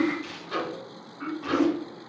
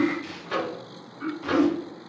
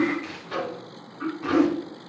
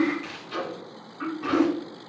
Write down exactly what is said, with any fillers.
(no speech)